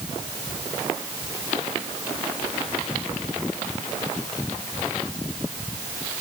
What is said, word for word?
(no speech)